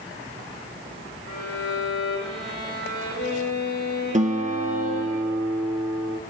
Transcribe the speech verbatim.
(no speech)